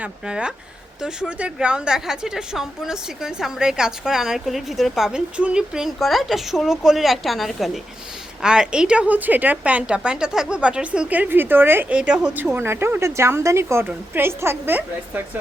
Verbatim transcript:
আপনারা তো শুরুতে গ্রাউন্ড দেখাচ্ছে, এটা সম্পূর্ণ সিকোয়েন্স আমরা এই কাজ করা আনারকলির ভিতরে পাবেন, চুনরি প্রিন্ট করা, এটা ষোলো কলির একটা আনারকলি। আর এইটা হচ্ছে এটার প্যান্টটা প্যান্টটা থাকবে বাটার সিল্কের ভিতরে, এইটা হচ্ছে ওনাটা, ওটা জামদানি কটন। প্রাইস থাকবে